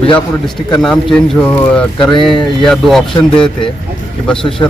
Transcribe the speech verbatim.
Bijapur district का नाम change कर रहे हैं या दो ऑप्शन दे थे कि बसवेश्वर